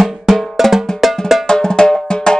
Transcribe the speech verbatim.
(no speech)